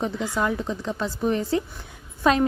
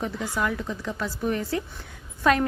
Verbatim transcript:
కొద్దిగా సాల్ట్ కొద్దిగా పసుపు వేసి ఫైవ్